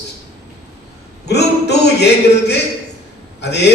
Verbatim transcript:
group two ஏங்கிறதுக்கு அதே